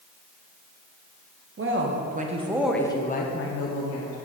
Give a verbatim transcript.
Well, twenty-four if you like, my noble guest.